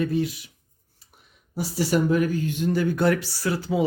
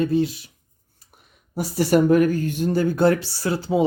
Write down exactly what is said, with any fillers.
bir nasıl desem böyle bir yüzünde bir garip sırıtma